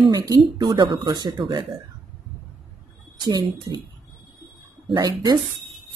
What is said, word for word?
making two double crochet together, chain three like this.